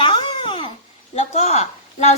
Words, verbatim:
แล้วก็เรา